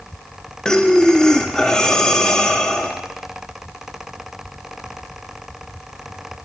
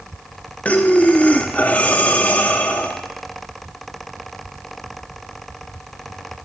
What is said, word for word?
(no speech)